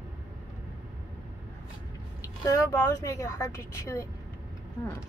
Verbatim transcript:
The little balls make it hard to chew it. Hmm.